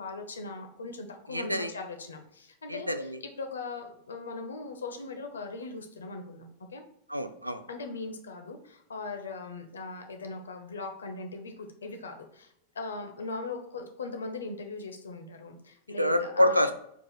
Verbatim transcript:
ఆలోచన కొంచెం తక్కువ మంది ఏంటది? వచ్చే ఆలోచన. అంటే ఏంటది? ఇప్పుడు ఒక ఆహ్, మనము సోషల్ మీడియాలో ఒక రీల్ చూస్తున్నాం అనుకుందాం. ఓకే. అవును. అవును. అంటే మీమ్స్ కాదు ఆర్ ఆహ్, ఏదైనా ఒక వ్లాగ్ కంటెంట్ ఇవి కుత్ ఇవి కాదు. ఆహ్, నార్మల్‌గా కొ కొంతమందిని ఇంటర్వ్యూ చేస్తూ ఉంటారు. ఇంకా లేదా ఆ! పాడ్‌కాస్ట్.